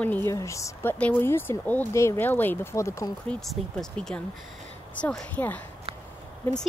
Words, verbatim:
years, but they were used in old day railway before the concrete sleepers began. So yeah, been